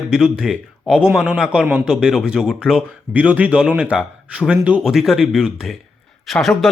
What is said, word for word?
বিরুদ্ধে অবমাননাকর মন্তব্যের অভিযোগ উঠল বিরোধী দলনেতা শুভেন্দু অধিকারীর বিরুদ্ধে। শাসক দল